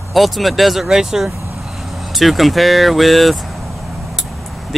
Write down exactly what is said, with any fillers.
Ultimate Desert Racer to compare with